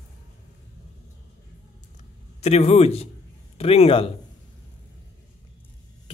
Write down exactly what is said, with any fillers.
त्रिभुज, ट्रिंगल।